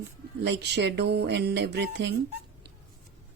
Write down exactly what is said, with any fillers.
like shadow and everything.